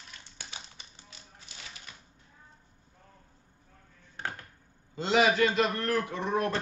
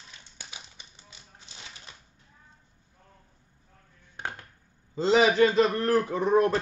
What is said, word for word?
Legend of Luke Robert.